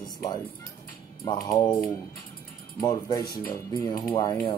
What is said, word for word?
It's like my whole motivation of being who I am